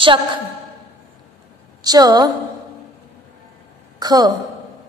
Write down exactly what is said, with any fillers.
चख, च ख।